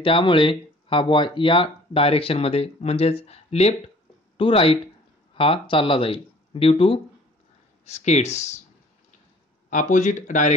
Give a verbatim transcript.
त्यामुळे हा बॉय या डायरेक्शनमध्ये म्हणजेच लेफ्ट टू राईट हा चालला जाईल due to skates. Opposite direction